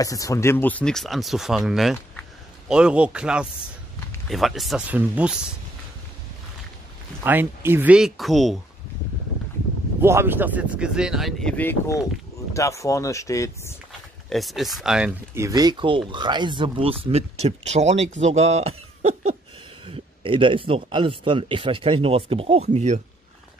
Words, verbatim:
ist jetzt von dem Bus nichts anzufangen, ne? Euroclass. Ey, was ist das für ein Bus? Ein Iveco. Wo habe ich das jetzt gesehen? Ein Iveco. Da vorne steht's. Es ist ein Iveco Reisebus mit Tiptronic sogar. Ey, da ist noch alles dran. Ey, vielleicht kann ich noch was gebrauchen hier.